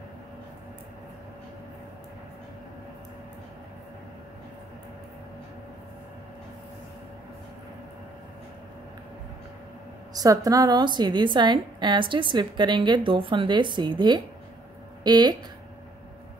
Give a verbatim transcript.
सत्रह रो सीधी साइड ऐसे स्लिप करेंगे, दो फंदे सीधे, एक